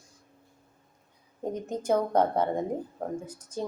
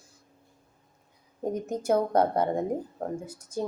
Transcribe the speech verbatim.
ಈ ರೀತಿ ಚೌಕ ಆಕಾರದಲ್ಲಿ ಒಂದು ಸ್ಟಿಚಿಂಗ್